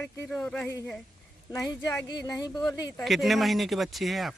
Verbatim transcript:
की रो रही है, नहीं जागी नहीं बोली। कितने महीने की बच्ची है आप?